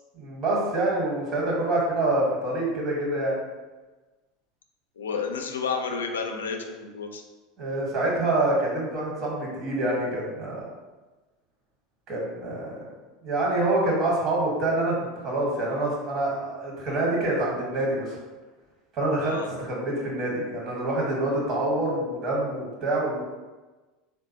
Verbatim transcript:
بس يعني وساعتها كل واحد فينا في طريق كده كده يعني. ونزلوا بقى عملوا ايه بقى لما لقيتهم في الباص؟ آه، ساعتها كلمت واحد صاحبي تقيل يعني كان كان آه، يعني هو كان معاه اصحابه وبتاع ان انا كنت خلاص يعني انا انا الخناقه دي كانت عند النادي بس. فانا دخلت اه. استخبيت في النادي يعني انا الواحد الواد اتعور ودم وبتاع